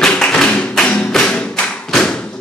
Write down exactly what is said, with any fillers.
(no speech)